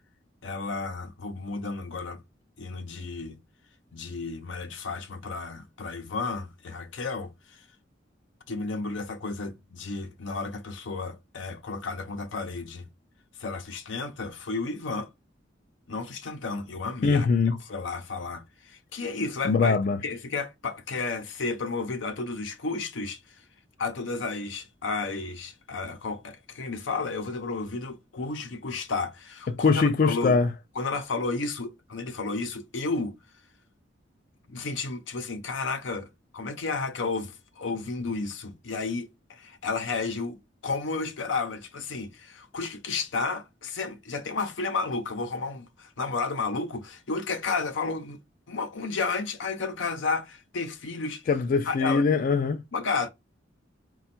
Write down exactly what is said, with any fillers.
Ela, vou mudando agora, indo de, de Maria de Fátima para para Ivan e Raquel, que me lembrou dessa coisa de, na hora que a pessoa é colocada contra a parede, se ela sustenta, foi o Ivan não sustentando. Eu amei a Raquel, Uhum. foi lá falar, que é isso, vai, vai, Braba. você quer, quer ser promovido a todos os custos? A todas as, as a, qual- é, que ele fala, eu vou ter promovido custe o que custar. Quando Custa ela e falou, custar. quando ela falou isso, quando ele falou isso, eu me senti, tipo assim, caraca, como é que é a Raquel ouv- ouvindo isso? E aí ela reagiu como eu esperava, tipo assim, custe o que custar, você já tem uma filha maluca, vou arrumar um namorado maluco, e outro quer casa, falou uma- um dia antes, ah, eu quero casar, ter filhos. Quero ter Aí ela, filha. Aham. mas cara,